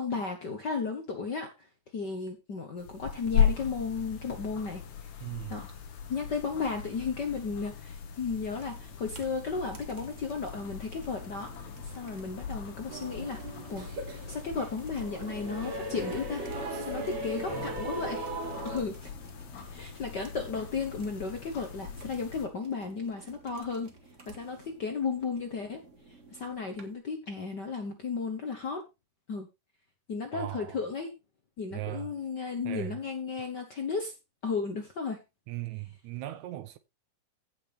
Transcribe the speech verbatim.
ông bà kiểu khá là lớn tuổi á, thì mọi người cũng có tham gia đến cái môn cái bộ môn này. Ừ. Đó. Nhắc tới bóng bàn tự nhiên cái mình nhớ là hồi xưa cái lúc mà tất cả bóng nó chưa có đội mà mình thấy cái vợt đó, xong rồi mình bắt đầu mình có một suy nghĩ là ủa sao cái vợt bóng bàn dạo này nó phát triển dữ ta, sao nó thiết kế góc cạnh quá vậy. Ừ. Là cái ấn tượng đầu tiên của mình đối với cái vợt là sao nó giống cái vợt bóng bàn nhưng mà sao nó to hơn và sao nó thiết kế nó vuông vuông như thế. Sau này thì mình mới biết à nó là một cái môn rất là hot. Ừ. Nhìn nó rất là thời thượng ấy, nhìn nó yeah. cũng uh, nhìn yeah. nó ngang ngang uh, tennis. Ừ đúng rồi. Ừ, nó có một